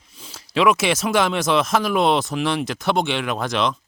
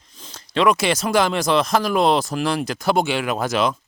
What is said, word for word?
요렇게 성장하면서 하늘로 솟는 이제 터보 계열이라고 하죠.